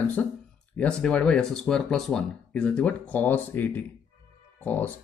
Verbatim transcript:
times s divided by s square plus one is nothing but cos eighty. Cos